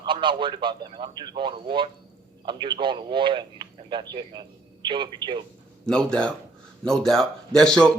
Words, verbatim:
I'm not worried about that, man. I'm just going to war. I'm just going to war, and, and that's it, man. Kill or be killed. No doubt. No doubt. That's your